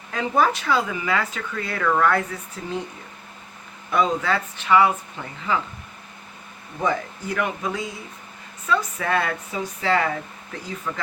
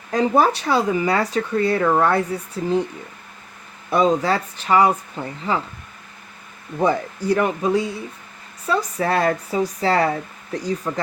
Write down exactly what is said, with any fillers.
And watch how the Master Creator rises to meet you. Oh, that's child's play, huh? What, you don't believe? So sad, so sad that you forgot.